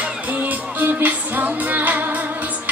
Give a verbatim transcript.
It could be so nice.